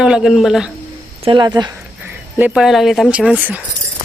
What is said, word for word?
लागेल मला. चला आता लय पळायला लागलेत आमची माणसं.